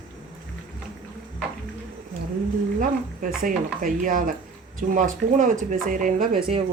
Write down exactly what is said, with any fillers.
நல்லா பிசையணும் கையால். சும்மா ஸ்பூனை வச்சு பிசைகிறேன்னா பிசைய